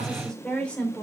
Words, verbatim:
This is very simple.